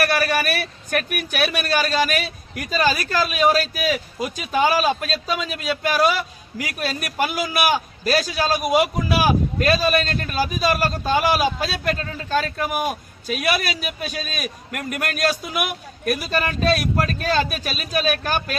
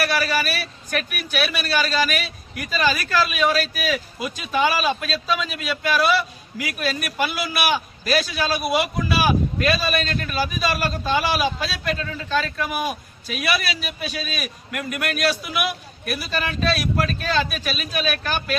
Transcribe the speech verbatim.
గారు కానీ setting chairman గారు కానీ ఇతర అధికారులు ఎవరైతే వచ్చి తాళాలు అప్పచెప్తామని చెప్పి చెప్పారో మీకు ఎన్ని పనులున్నా దేశజాలకు పోకుండా పేదలైనటువంటి లబ్ధిదారులకు తాళాలు అప్పచెప్పేటటువంటి కార్యక్రమం చెయ్యాలి అని చెప్పేసి మేము డిమాండ్ చేస్తున్నాం. ఎందుకనంటే ఇప్పటికే అద్దె చెల్లించలేక